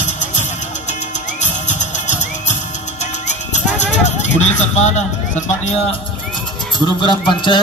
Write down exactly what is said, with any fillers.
पुढील सन्मान सन्माननीय गुरुग्राम पंचायत